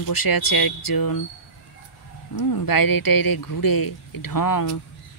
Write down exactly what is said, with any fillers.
বসে আছে একজন হুম বাইরে টাইরে ঘুরে ঢং